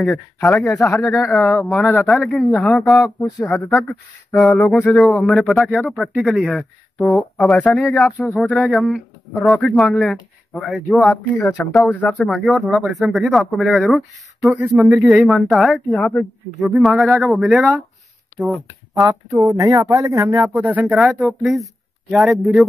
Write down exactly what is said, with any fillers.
हालांकि ऐसा हर जगह माना जाता है, लेकिन यहाँ का कुछ हद तक आ, लोगों से जो मैंने पता किया तो प्रैक्टिकली है। तो अब ऐसा नहीं है कि आप सोच रहे हैं कि हम रॉकेट मांग लें, जो आपकी क्षमता उस हिसाब से मांगिए और थोड़ा परिश्रम करिए तो आपको मिलेगा जरूर। तो इस मंदिर की यही मान्यता है कि यहाँ पे जो भी मांगा जाएगा वो मिलेगा। तो आप तो नहीं आ पाए, लेकिन हमने आपको दर्शन कराया, तो प्लीज़ यार एक वीडियो